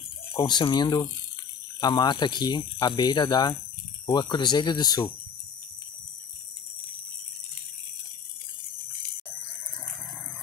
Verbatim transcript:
consumindo a mata aqui à beira da Rua Cruzeiro do Sul.